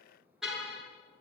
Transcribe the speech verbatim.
(no speech)